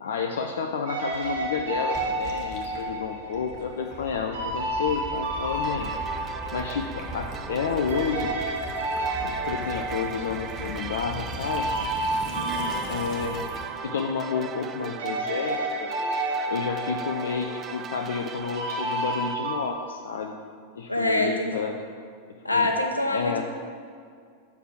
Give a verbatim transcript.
Aí eu só acho que ela tava na casa de uma amiga dela também, isso ajudou um pouco. Eu falei com ela, o que aconteceu? Ela mãe. Mas tipo, até hoje, por exemplo, hoje no meu bar e tal, eu tô numa boa um pouco mais deserta, eu já fico meio, sabe, eu não sou um barulho de moto, sabe? E fico meio, É, ah, tem que ser uma coisa. É,